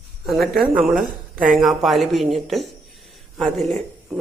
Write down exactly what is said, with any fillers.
എന്നിട്ട് നമ്മൾ തേങ്ങാപ്പാൽ പിഴിഞ്ഞിട്ട് അതിൽ